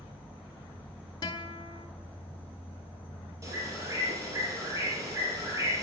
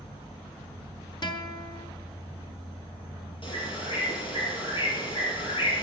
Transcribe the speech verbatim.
(no speech)